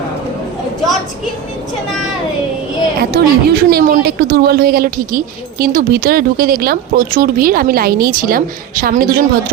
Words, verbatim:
এত রিভিউ শুনে মনটা একটু দুর্বল হয়ে গেল ঠিকই, কিন্তু ভিতরে ঢুকে দেখলাম প্রচুর ভিড়। আমি লাইনেই ছিলাম, সামনে দুজন ভদ্র